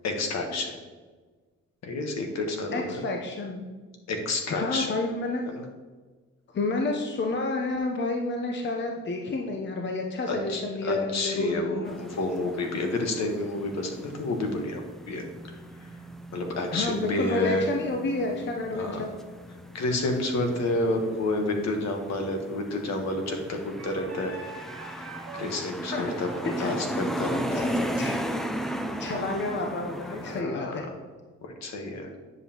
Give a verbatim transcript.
extraction. I guess एक date start होता है एक्सट्रैक्शन एक्सट्रैक्शन। हाँ भाई मैंने मैंने सुना है भाई, मैंने शायद देखी नहीं यार भाई। अच्छा सजेशन दिया है, अच्छी है वो वो मूवी भी। अगर इस टाइप की मूवी पसंद है तो वो भी बढ़िया मूवी है। मतलब हाँ एक्शन भी बिल्कुल है। एक्शन ही होगी, एक्शन एडवेंचर। क्रिस हेम्सवर्थ है और वो है विद्युत जामवाल है, तो विद्युत जामवाल उचकता कूदता रहता है, क्रिस हेम्सवर्थ अब डांस करता है। चला के मारना भाई, सही बात है। वो सही है।